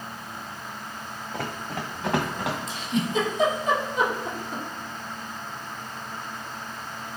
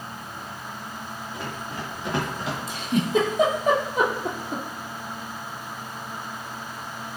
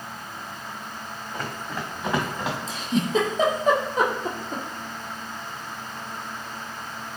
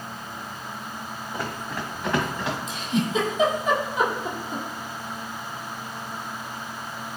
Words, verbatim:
(no speech)